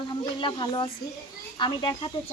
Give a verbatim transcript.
আলহামদুলিল্লাহ ভালো আছি। আমি দেখাতে